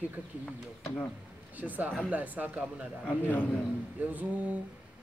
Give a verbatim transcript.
ke kake yi yau shi sa Allah ya saka muna da alheri yanzu